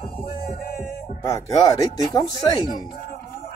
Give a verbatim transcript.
By God, they think I'm Satan.